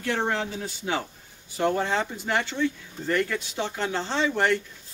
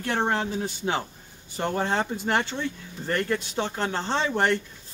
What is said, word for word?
get around in the snow. So what happens naturally? They get stuck on the highway